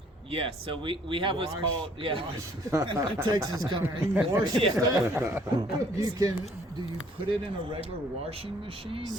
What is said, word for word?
Yeah, so we, we have wash, what's called yeah. Texas coming. Wash yeah. stuff. You can do you put it in a regular washing machine?